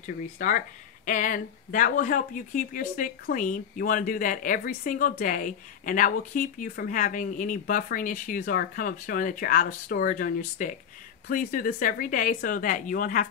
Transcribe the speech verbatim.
to restart. And that will help you keep your stick clean. You want to do that every single day, and that will keep you from having any buffering issues or come up showing that you're out of storage on your stick. Please do this every day so that you won't have